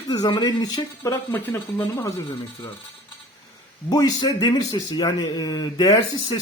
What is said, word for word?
çıktığı zaman elini çek, bırak, makine kullanımı hazır demektir artık. Bu ise demir sesi, yani e, değersiz ses